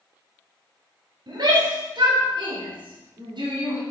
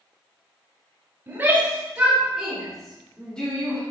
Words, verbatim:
Mister Enos, do you